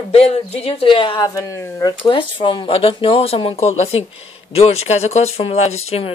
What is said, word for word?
Build video today. I have a request from, I don't know, someone called, I think, George Kazakos from a live streamer.